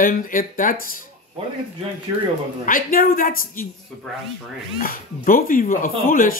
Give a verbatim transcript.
And it that's... Why do they get the giant Cheerio above the ring? I know, that's... The brass ring. Both of you are foolish.